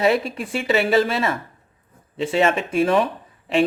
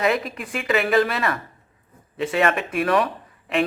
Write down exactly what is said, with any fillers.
है कि किसी ट्रायंगल में ना, जैसे यहाँ पे तीनों